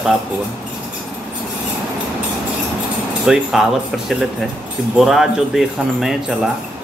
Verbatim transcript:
प्राप्त होगा। तो एक कहावत प्रचलित है कि बुरा जो देखन में चला